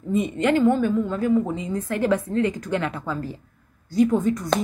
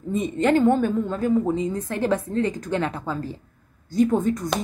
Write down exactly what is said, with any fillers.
ni yani muombe Mungu, mwambie Mungu nisaidie basi nile kitu gani, atakwambia. Vipo vitu vingi.